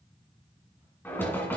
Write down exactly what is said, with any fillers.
(no speech)